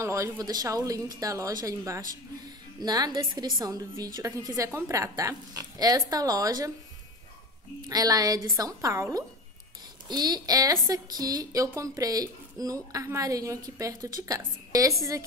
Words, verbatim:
loja, vou deixar o link da loja aí embaixo na descrição do vídeo para quem quiser comprar, tá? Esta loja, ela é de São Paulo e essa aqui eu comprei no armarinho aqui perto de casa. Esses aqui